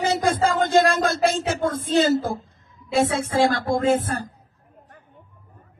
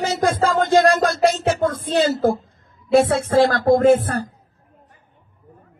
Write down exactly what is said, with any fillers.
Estamos llegando al veinte por ciento de esa extrema pobreza.